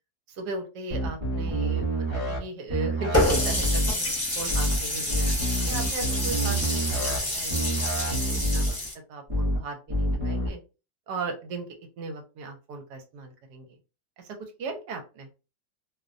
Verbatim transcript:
सुबह उठते ही आपने मतलब यही अ, जो होता है कभी फ़ोन हाथ में ले लिया या फिर ऐसा कोई ख़ास तरीका हो सकता है कि अ, इतना वक़्त तक आप फ़ोन को हाथ भी नहीं लगाएँगे और दिन के इतने वक़्त में आप फ़ोन का इस्तेमाल करेंगे। ऐसा कुछ किया है क्या आपने?